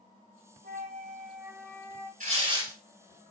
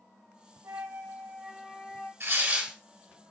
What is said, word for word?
(no speech)